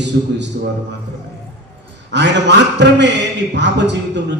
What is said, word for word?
యేసుక్రీస్తు వారు మాత్రమే. ఆయన మాత్రమే నీ పాప జీవితం